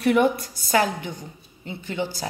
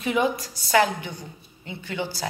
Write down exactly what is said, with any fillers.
Culotte sale de vous. Une culotte sale.